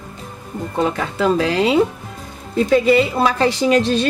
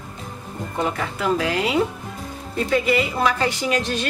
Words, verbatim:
Vou colocar também. E peguei uma caixinha de